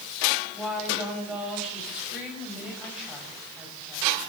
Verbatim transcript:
Why, Donadol, she's free from the minute I'm charged.